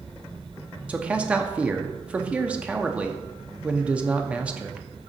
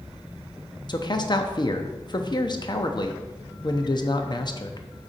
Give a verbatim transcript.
So cast out fear, for fear is cowardly when it is not mastered.